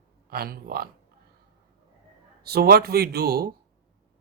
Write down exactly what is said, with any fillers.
and one. So what we do,